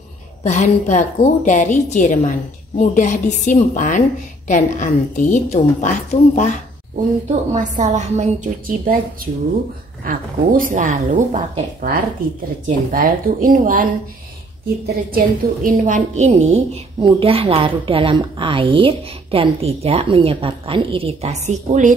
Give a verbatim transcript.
Bahan baku dari Jerman, mudah disimpan dan anti tumpah-tumpah. Untuk masalah mencuci baju, aku selalu pakai Clark deterjen bal two in one. Deterjen two in one ini mudah larut dalam air dan tidak menyebabkan iritasi kulit.